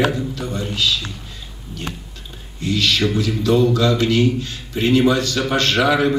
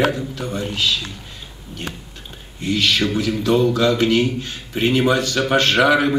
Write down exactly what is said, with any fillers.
Рядом товарищей нет. И еще будем долго огни принимать за пожары.